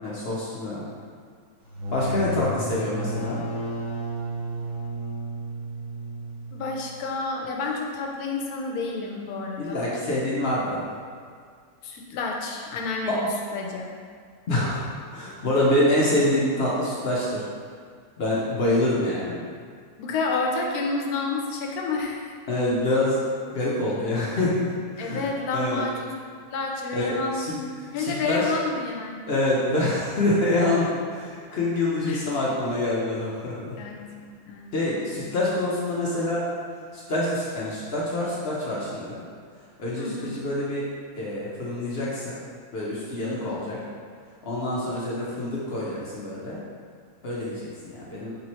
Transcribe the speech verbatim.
Evet, soslu da. Başka ne tatlı seviyor mesela? Başka, ya ben çok tatlı insanı değilim bu arada. İlla ki sevdiğin var mı? Sütlaç, anneannemin Aa! sütlacı. Bu arada benim en sevdiğim tatlı sütlaçtır. Ben bayılırım yani. Bu kadar ortak yönümüzün olması şaka mı? Evet, biraz garip oldu ya. Evet, Evet, lahmacun, sütlaç, evet, reyhan. süt, Hele sütlaç. reyhan yani. Evet, reyhan kırk yıl düşünsem aklıma gelmedi. Evet. Şey, sütlaç konusunda mesela sütlaç, yani sütlaç var, sütlaç var şimdi. Önce sütlacı böyle bir e, fırınlayacaksın. Böyle üstü yanık olacak. Ondan sonra üzerine fındık koyacaksın böyle. Öyle yiyeceksin yani. Benim